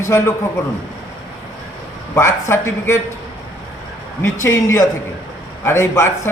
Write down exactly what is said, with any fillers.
বিষয় লক্ষ্য করুন, বার্থ সার্টিফিকেট নিচ্ছে ইন্ডিয়া থেকে, আর এই বার্থ